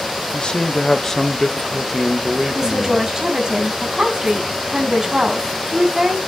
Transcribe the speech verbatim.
You seem to have some difficulty in believing. Mister George Cheverton of High Street, Tunbridge Wells. Who is very